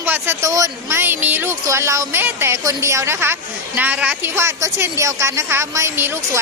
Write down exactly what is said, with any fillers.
จังหวัดสตูลไม่มีลูกสวนเราแม้แต่คนเดียวนะคะนาราธิวาสก็เช่นเดียวกันนะคะไม่มีลูกสวน